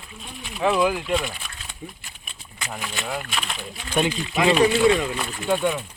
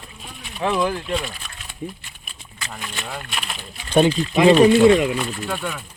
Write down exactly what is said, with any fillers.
তাহলে কি কমি করে যাবে না?